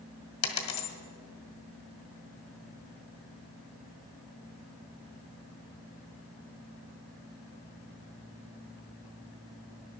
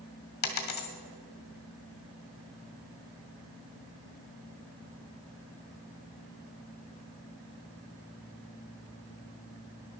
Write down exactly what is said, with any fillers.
(no speech)